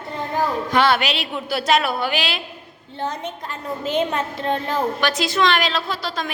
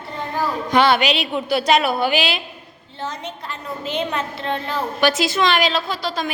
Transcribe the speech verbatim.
હા very good. તો ચાલો હવે લ ને કાનો બે માત્ર નવ. પછી શું આવે લખો તો તમે.